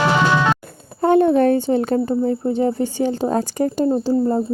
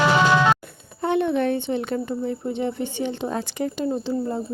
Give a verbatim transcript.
Hello guys, welcome to my Puja official. তো আজকে একটা নতুন ব্লগ